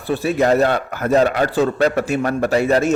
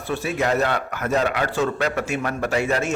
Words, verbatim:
सौ से ग्यारह हजार आठ सौ रुपए प्रति मन बताई जा रही है।